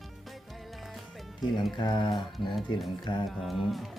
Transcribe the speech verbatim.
ที่หลังคานะที่หลังคาของ